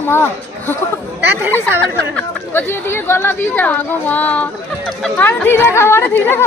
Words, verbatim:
মা তাড়াতাড়ি সাবার করো বজি এদিকে গলা দিয়ে যাও আগো মা আর ধীরে খাও আর ধীরে খাও